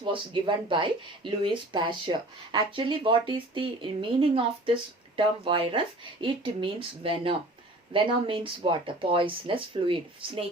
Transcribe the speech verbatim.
was given by Louis Pasteur. Actually, what is the meaning of this term virus? It means venom. Venom means what? A poisonous fluid. Snake